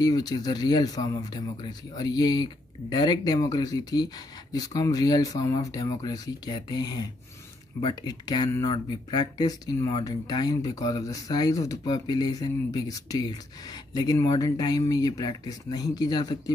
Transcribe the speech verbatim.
which is the real form of democracy। और ये एक डायरेक्ट डेमोक्रेसी थी जिसको हम रियल फॉर्म ऑफ डेमोक्रेसी कहते हैं। But it cannot be practiced in modern times because of the size of the population in big states। लेकिन modern time में ये प्रैक्टिस नहीं की जा सकती